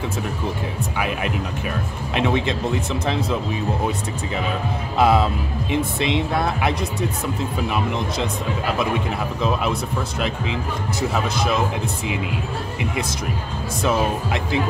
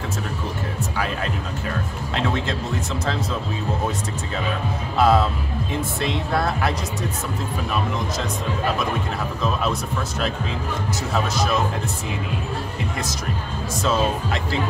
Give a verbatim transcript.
considered cool kids. I, I do not care. I know we get bullied sometimes, but we will always stick together. Um, in saying that, I just did something phenomenal just about a week and a half ago. I was the first drag queen to have a show at the C N E in history. So I think